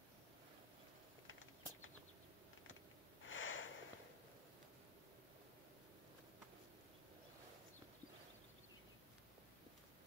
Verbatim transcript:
(no speech)